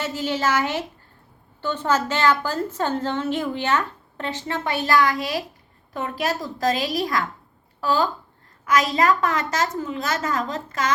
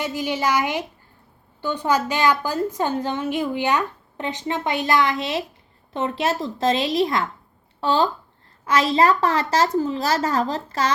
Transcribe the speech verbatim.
दिलेला आहे तो स्वाध्याय आपण समजावून घेऊया। प्रश्न पहिला आहे, थोडक्यात उत्तरे लिहा। अ, आईला पाहताच मुलगा धावत का